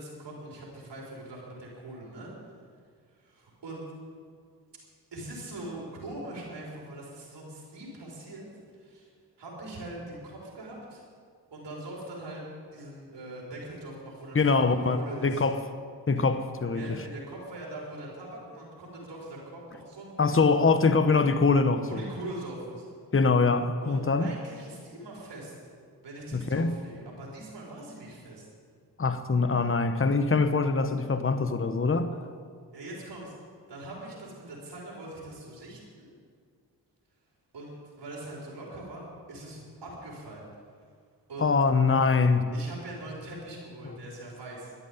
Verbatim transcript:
Sekunden und ich habe die Pfeife gedacht mit der Kohle, ne? Und es ist so komisch einfach, weil das ist sonst nie passiert, habe ich halt den Kopf gehabt und dann so oft dann halt diesen äh, Deckeljob gemacht. Genau, wo man den Kopf, den Kopf theoretisch. Der, der Kopf war ja da, wo der Tabak und kommt dann so auf den Kopf noch so. Ach so, auf den Kopf, genau, die Kohle noch so. Die Kohle so. Genau, ja. Und dann? Eigentlich ist die immer fest, wenn ich das okay. drauflege. Aber diesmal war sie nicht fest. Ach du, oh nein. Kann, ich kann mir vorstellen, dass du dich verbrannt hast oder so, oder? Ja, jetzt kommt's. Dann habe ich das mit der Zange, wollte ich das so sichten. Und weil das halt so locker war, ist es abgefallen. Und oh nein. Ich habe ja